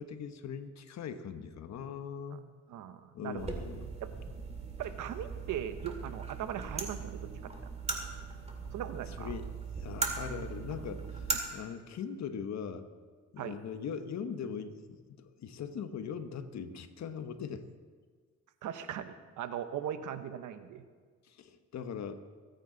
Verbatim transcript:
的にそれに近い感じかな。ああ、なるほど。やっぱり紙ってよあの頭に入りますよね、どっちかって。そんなことないですか？あるある。なんか、あの Kindle は、はい、あのよ読んでも一冊の本読んだという実感が持てない。確かに、あの重い感じがないんで。だから